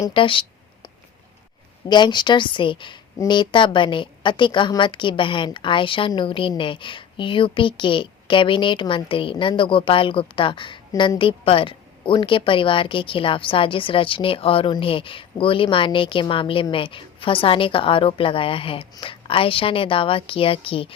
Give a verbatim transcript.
Gangster से नेता बने अतीक अहमद की बहन आयशा नूरी ने यूपी के कैबिनेट मंत्री नंदगोपाल गुप्ता नंदी पर उनके परिवार के खिलाफ साजिश रचने और उन्हें गोली मारने के मामले में फंसाने का आरोप लगाया है। आयशा ने दावा किया कि